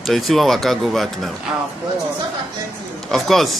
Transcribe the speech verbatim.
So you still want Waka go back now? Of course. Of course.